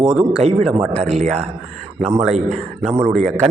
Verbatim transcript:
போதும் கைவிட மாட்டார் இல்லையா? நம்மளை நம்மளுடைய கண்